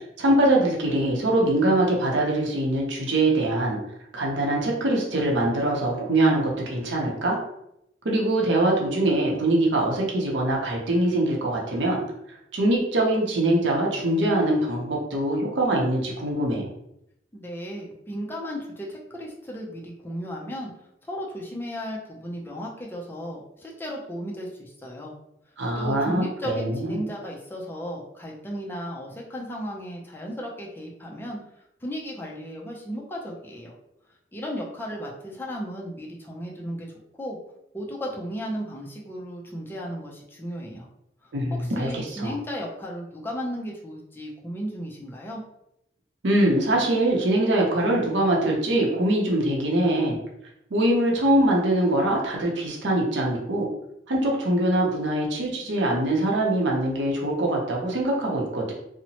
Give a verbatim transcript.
참가자들끼리 서로 민감하게 받아들일 수 있는 주제에 대한 간단한 체크리스트를 만들어서 공유하는 것도 괜찮을까? 그리고 대화 도중에 분위기가 어색해지거나 갈등이 생길 것 같으면 중립적인 진행자가 중재하는 방법도 효과가 있는지 궁금해. 네, 민감한 주제 체크리스트를 미리 공유하면 서로 조심해야 할 부분이 명확해져서 실제로 도움이 될 수 있어요. 또 아, 그래. 중립적인 진행자가 있어서 갈등이나 어색한 상황에 자연스럽게 개입하면 분위기 관리에 훨씬 효과적이에요. 이런 역할을 맡을 사람은 미리 정해두는 게 좋고, 모두가 동의하는 방식으로 중재하는 것이 중요해요. 음, 혹시 알겠어. 진행자 역할을 누가 맡는 게 좋을지 고민 중이신가요? 음, 사실 진행자 역할을 누가 맡을지 고민 좀 되긴 해. 모임을 처음 만드는 거라 다들 비슷한 입장이고, 한쪽 종교나 문화에 치우치지 않는 사람이 맡는 게 좋을 것 같다고 생각하고 있거든.